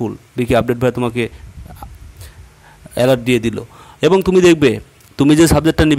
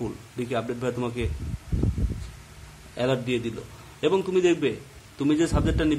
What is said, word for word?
ফুল দেখি আপডেট ভাই তোমাকে অ্যালার্ট দিয়ে দিল। এবং তুমি দেখবে তুমি যে সাবজেক্টটা